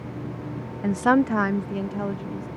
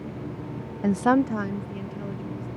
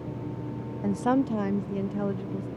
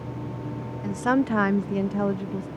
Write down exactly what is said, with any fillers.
And sometimes the intelligible